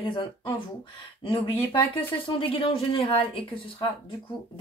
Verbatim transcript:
résonne en vous. N'oubliez pas que ce sont des guidances générales et que ce sera du coup